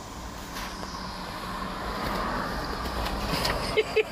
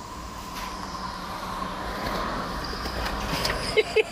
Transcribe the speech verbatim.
(no speech)